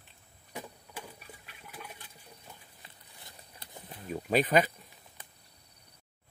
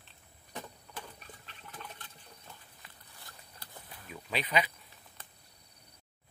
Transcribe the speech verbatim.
Vuột mấy phát.